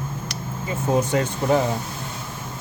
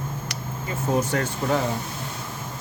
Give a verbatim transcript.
four sides కూడా